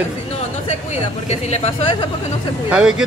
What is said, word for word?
No, no se cuida, porque si le pasó eso, ¿por qué no se cuida? A ver, ¿qué